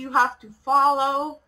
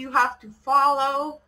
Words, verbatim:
you have to follow